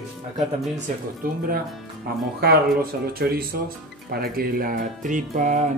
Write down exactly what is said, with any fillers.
Acá también se acostumbra a mojarlos a los chorizos para que la tripa